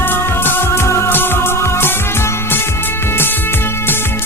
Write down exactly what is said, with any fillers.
(no speech)